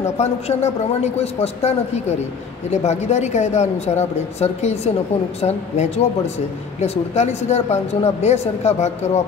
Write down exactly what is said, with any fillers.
નફા નુકસાનના પ્રમાણની કોઈ સ્પષ્ટતા નથી કરી, એટલે ભાગીદારી કાયદા અનુસાર આપણે સરખે હિસ્સે નફો નુકસાન વહેંચવો પડશે. એટલે સુડતાલીસ હજાર પાંચસોના બે સરખા ભાગ કરવા